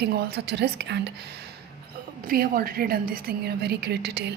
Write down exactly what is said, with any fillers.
taking all such a risk, and uh, we have already done this thing in a very great detail.